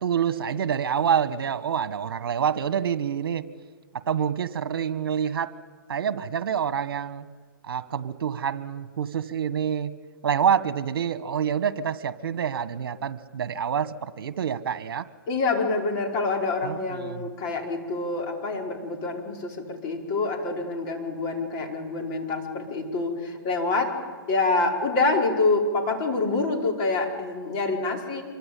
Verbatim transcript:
tulus aja dari awal gitu ya, oh ada orang lewat ya udah di di ini, atau mungkin sering ngelihat kayaknya banyak deh orang yang, eee, kebutuhan khusus ini lewat gitu jadi oh ya udah kita siapin deh ada niatan dari awal seperti itu ya, Kak, ya? Iya bener bener kalau ada orang yang Mhm. kayak gitu, apa, yang berkebutuhan khusus seperti itu atau dengan gangguan kayak gangguan mental seperti itu lewat, ya udah gitu papa tuh buru-buru tuh kayak nyari nasi.